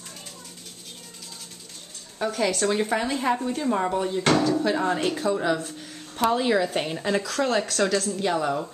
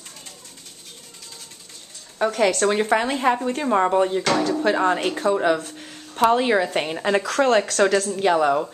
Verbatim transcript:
Okay, so when you're finally happy with your marble, you're going to put on a coat of polyurethane, an acrylic so it doesn't yellow.